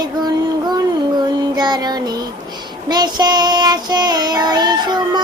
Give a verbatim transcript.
গুনগুন গুঞ্জরণে ভেসে আসে ওই সময়।